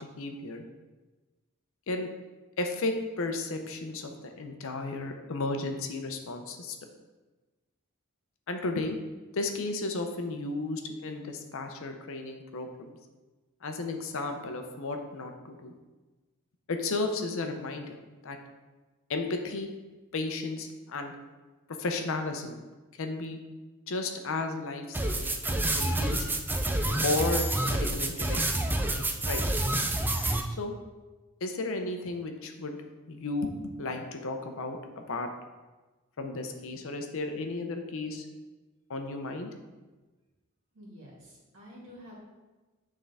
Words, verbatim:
behavior can affect perceptions of the entire emergency response system. And today, this case is often used in dispatcher training programs as an example of what not to do. It serves as a reminder that empathy, patience, and professionalism can be just as life saving as serious or threatening conditions. Right. So, is there anything which would you like to talk about apart from this case, or is there any other case on your mind? Yes, I do have